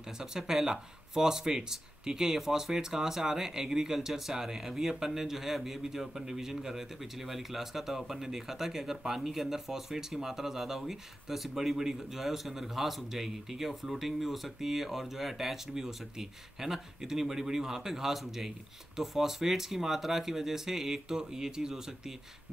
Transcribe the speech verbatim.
है। सबसे पहला फॉस्फेट्स, ठीक है, ये फॉस्फेट्स कहाँ से आ रहे हैं, एग्रीकल्चर से आ रहे हैं। अभी अपन ने जो है अभी अभी जब अपन रिवीजन कर रहे थे पिछली वाली क्लास का, तब अपन ने देखा था कि अगर पानी के अंदर फॉस्फेट्स की मात्रा ज़्यादा होगी तो ऐसी बड़ी बड़ी जो है उसके अंदर घास उग जाएगी, ठीक है, वो फ्लोटिंग भी हो सकती है और जो है अटैच्ड भी हो सकती है, है ना, इतनी बड़ी बड़ी वहाँ पर घास उग जाएगी। तो फॉस्फेट्स की मात्रा की वजह से एक तो ये चीज़ हो सकती है,